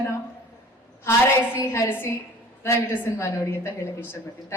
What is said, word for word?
ಹಾರೈಸಿ ಹರಿಸಿ ದಯವಿಟ್ಟು ಸಿನಿಮಾ ನೋಡಿ ಅಂತ ಹೇಳಕ್ ಇಷ್ಟಪಡ್ತೀನಿ.